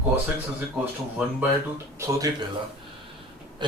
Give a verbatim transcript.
cos x is equals to one by two. સૌથી પહેલા